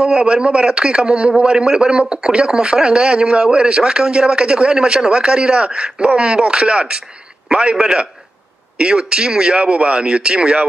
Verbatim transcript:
barimo baratwika mu mubu barimo kurya ku mafaranga yanyu mwabohereje bakongera bakajya ku yandi macano bakarira bombo clat my brother iyo timu yabo bantu iyo timu yabo